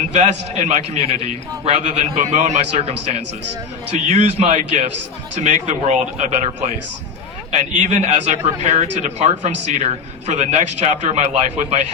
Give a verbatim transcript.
invest in my community rather than bemoan my circumstances, to use my gifts to make the world a better place. And even as I prepare to depart from Cedar for the next chapter of my life with my